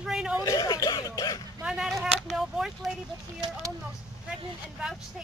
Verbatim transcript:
Rain odors on you. My matter hath no voice, lady, but to your own most pregnant and vouchsafed